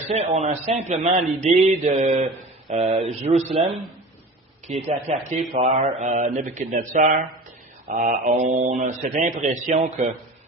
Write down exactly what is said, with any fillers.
On a simplement l'idée de euh, Jérusalem qui est attaquée par euh, Nebuchadnezzar. Euh, on a cette impression que